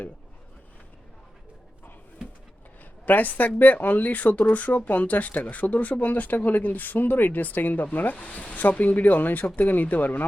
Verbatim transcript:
Price থাকবে only সতেরোশো পঞ্চাশ টাকা। সতেরোশো পঞ্চাশ টাকা হলে কিন্তু সুন্দর এই ড্রেসটা কিন্তু আপনারা শপিং ভিডিও অনলাইন শপ থেকে নিতে পারবেন।